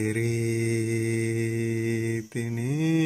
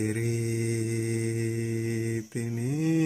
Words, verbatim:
Re